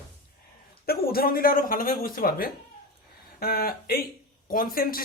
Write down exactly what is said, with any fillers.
দেখো উদাহরণ দিলে আরো ভালোভাবে বুঝতে পারবে। এই কনসেন্ট্রেশন